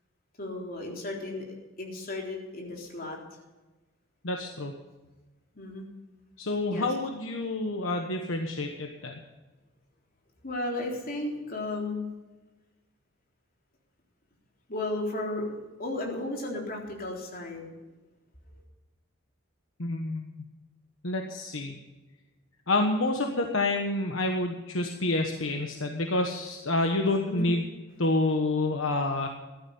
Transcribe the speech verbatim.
to insert in insert it in the slot. That's true. Hmm. So how Yes. would you uh, differentiate it then? Well, I think um, well for oh, I'm always on the practical side. Hmm, let's see. Um, most of the time, I would choose P S P instead because uh, you don't need to uh,